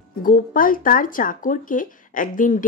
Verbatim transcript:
গোপাল তার চাকরকে একদিন